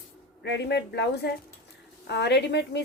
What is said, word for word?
Readymade blouse है। Readymade में